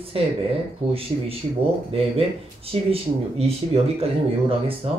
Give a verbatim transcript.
세 배, 구, 십이, 십오, 네 배, 십이, 십육, 이십 여기까지는 외우라고 했어.